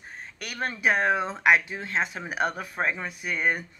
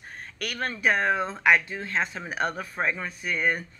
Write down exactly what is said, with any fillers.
Even though I do have some of the other fragrances